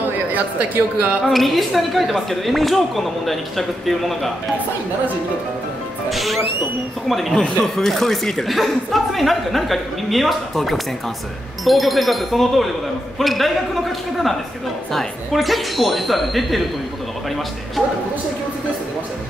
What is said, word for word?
やった記憶が、あの右下に書いてますけど N 条項の問題に帰着っていうものがサインななじゅうにどとかこれはちょっともうそこまで見てない踏み込みすぎてる。ふたつめに何か何書いてるか見えました？双曲線関数。双曲線関数、その通りでございます。これ大学の書き方なんですけど、はい、これ結構実はね出てるということが分かりまして、今年の共通テスト出ましたね。